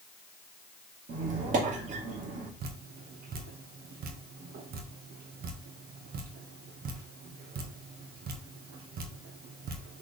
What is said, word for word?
(no speech)